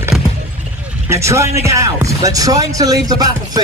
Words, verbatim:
They're trying to get out. They're trying to leave the battlefield.